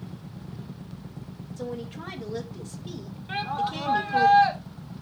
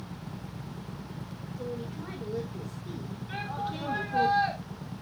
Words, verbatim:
So when he tried to lift his feet, the candy pulled